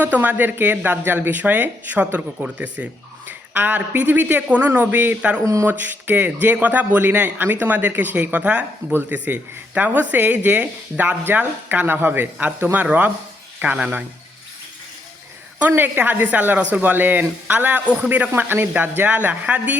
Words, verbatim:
তোমাদেরকে দাজ্জাল বিষয়ে সতর্ক করতেছে। আর পৃথিবীতে কোনো নবী তার উম্মতকে যে কথা বলি নাই আমি তোমাদেরকে সেই কথা বলতেছি, তা হচ্ছে এই যে দাজ্জাল কানা হবে আর তোমার রব কানা নয়। অন্য একটি হাদিস আল্লাহ রাসূল বলেন, আলা উখবিরুকুম আনিদ দাজ্জাল হাদিস